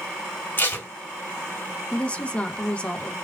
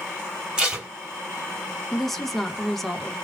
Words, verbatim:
And this was not the result of